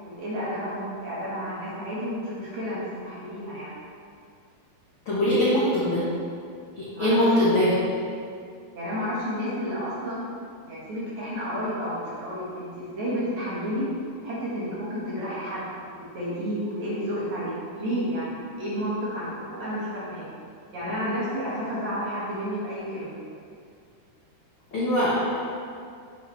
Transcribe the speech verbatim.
إيه اللي أدّاهم إعدام على الناس، ما هي دي مش مشكلة بس تحديدًا يعني. طب وليه إيه المنطق ده؟ إ ما إيه المنطق أعرفش. ده يعني؟ يعني أنا ما أعرفش الناس اللي أصلًا يعني سيبِك إحنا قرايب أو مش قرايب، أنتِ إزاي بتتحمّلي حتّة إنِّك ممكن تجرحي حد وتضايقيه وتقلبي ذوقِك عليه، ليه يعني؟ إيه المنطق عندكم؟ أنا مش فاهماه. يعني أنا عن نَفْسي أخاف أزعّل حد منّي بأي كلمة. أيوه.